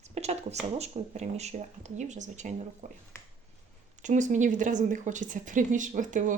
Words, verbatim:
Спочатку все ложкою перемішую, а тоді вже, звичайно, рукою. Чомусь мені відразу не хочеться перемішувати ложкою.